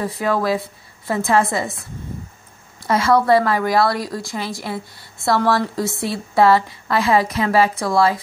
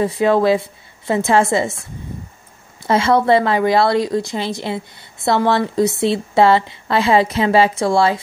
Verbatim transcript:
filled with fantasies. I hoped that my reality would change and someone would see that I had come back to life.